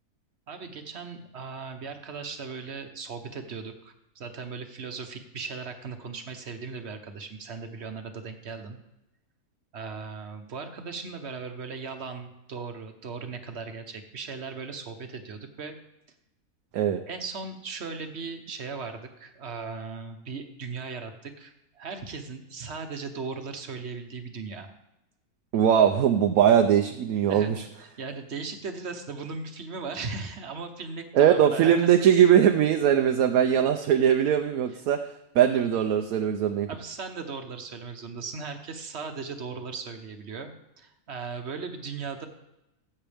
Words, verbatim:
Abi geçen aa, bir arkadaşla böyle sohbet ediyorduk. Zaten böyle filozofik bir şeyler hakkında konuşmayı sevdiğim de bir arkadaşım. Sen de biliyorsun arada denk geldin. Aa, bu arkadaşımla beraber böyle yalan, doğru, doğru ne kadar gerçek bir şeyler böyle sohbet ediyorduk ve Evet. en son şöyle bir şeye vardık. Aa, bir dünya yarattık. Herkesin sadece doğruları söyleyebildiği bir dünya. Wow, bu bayağı değişik bir dünya Evet. olmuş. Yani değişik de değil aslında. Bunun bir filmi var. Ama filmle Evet, tamamen o filmdeki alakasız. gibi miyiz? Hani mesela ben yalan söyleyebiliyor muyum, yoksa ben de mi doğruları söylemek zorundayım? Abi sen de doğruları söylemek zorundasın. Herkes sadece doğruları söyleyebiliyor. Ee, böyle bir dünyada